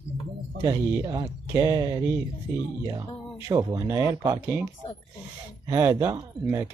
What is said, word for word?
تهيئة كارثية. شوفوا هنايا الباركينغ، هذا المكان